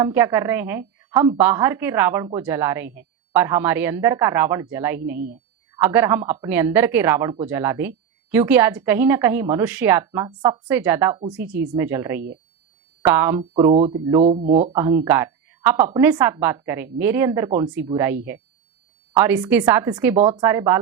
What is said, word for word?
हम क्या कर रहे हैं, हम बाहर के रावण को जला रहे हैं पर हमारे अंदर का रावण जला ही नहीं है। अगर हम अपने अंदर के रावण को जला दें, क्योंकि आज कहीं ना कहीं मनुष्य आत्मा सबसे ज्यादा उसी चीज में जल रही है, काम, क्रोध, लोभ, मोह, अहंकार। आप अपने साथ बात करें, मेरे अंदर कौन सी बुराई है। और इसके साथ इसके बहुत सारे बाल